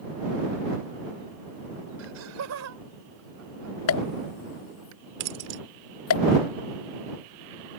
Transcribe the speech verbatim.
(no speech)